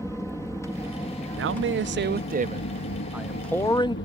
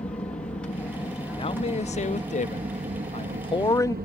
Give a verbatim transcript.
Help me to say with David. I am poor and